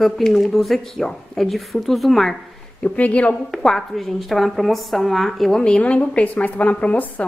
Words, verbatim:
Cup Noodles aqui, ó. É de frutos do mar. Eu peguei logo quatro, gente. Tava na promoção lá. Eu amei. Não lembro o preço, mas tava na promoção.